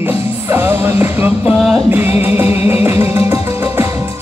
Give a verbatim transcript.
सावन को पानी